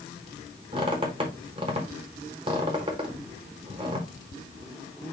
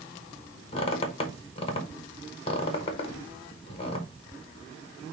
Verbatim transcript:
(no speech)